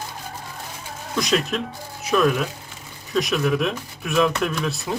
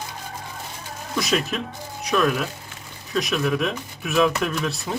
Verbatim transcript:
Bu şekil şöyle köşeleri de düzeltebilirsiniz.